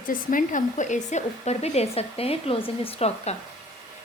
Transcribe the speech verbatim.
Adjustment हमको ऐसे ऊपर भी दे सकते हैं क्लोजिंग स्टॉक का।